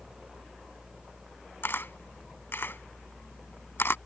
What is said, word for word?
(no speech)